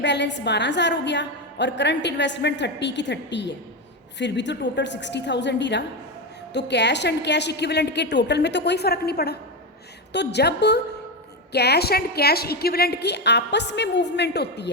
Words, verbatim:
Balance बारह हज़ार हो गया और करंट इन्वेस्टमेंट थर्टी की थर्टी है, फिर भी तो टोटल सिक्सटी थाउजेंड ही रहा। तो कैश एंड कैश इक्विवेलेंट के टोटल में तो कोई फ़र्क नहीं पड़ा। तो जब कैश एंड कैश इक्विवेलेंट की आपस में मूवमेंट होती है